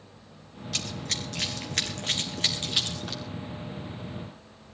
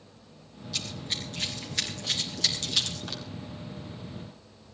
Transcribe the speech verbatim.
(no speech)